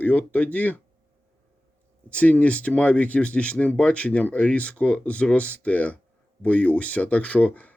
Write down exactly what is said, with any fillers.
І от тоді цінність мавіків з нічним баченням різко зросте, боюся. Так що